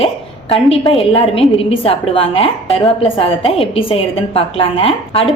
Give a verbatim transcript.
கண்டிப்பா எல்லாருமே விரும்பி சாப்பிடுவாங்க. கருவேப்பிலை சாதத்தை எப்படி செய்யறதுன்னு பார்க்கலாங்க.